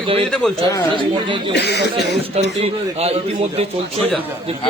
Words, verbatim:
অনুষ্ঠানটি ইতিমধ্যে চলছে।